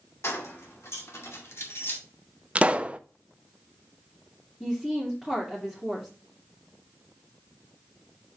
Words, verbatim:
He seems part of his horse.